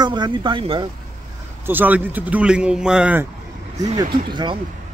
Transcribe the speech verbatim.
camera niet bij me. Het was eigenlijk niet de bedoeling om uh, hier naartoe te gaan.